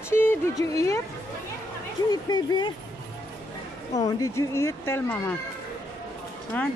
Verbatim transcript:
Chi, did you eat? Did you eat, baby? Oh, did you eat? Tell mama. Huh?